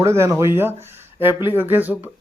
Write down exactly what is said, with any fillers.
ਥੋੜੇ ਦਿਨ ਹੋਈ ਆ ਐਪਲੀ ਅੱਗੇ